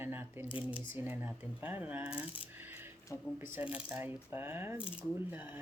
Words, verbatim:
natin, linisin na natin para mag-umpisa na tayo pag gulay.